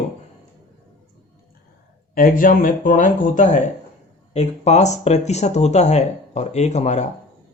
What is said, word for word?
exam में पूर्णांक होता है, एक पास प्रतिशत होता है और एक हमारा